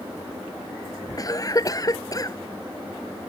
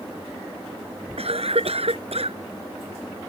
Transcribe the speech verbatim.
(no speech)